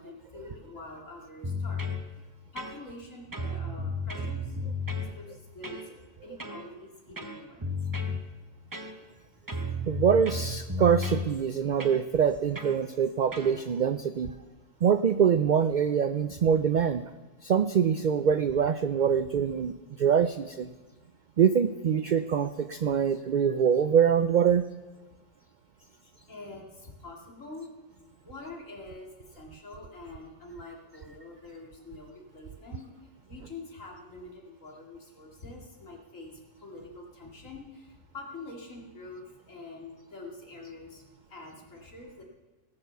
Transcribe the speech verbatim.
food while others starve. Population uh, pressures exposes those inequalities even more. Water scarcity is another threat influenced by population density. More people in one area means more demand. Some cities already ration water during dry season. Do you think future conflicts might revolve around water? It's possible. Water is essential, and unlike oil, there's no replacement. Regions have limited water resources, might face political tension. Population growth in those areas adds pressure that